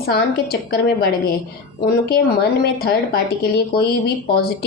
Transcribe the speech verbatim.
इंसान के चक्कर में पड़ गए, उनके मन में थर्ड पार्टी के लिए कोई भी पॉजिटिव